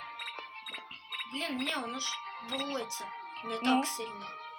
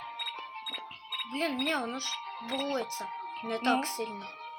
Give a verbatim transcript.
Блін, ні, воно ж балується не ну. так сильно.